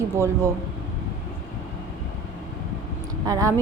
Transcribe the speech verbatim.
কি বলবো। আর আমি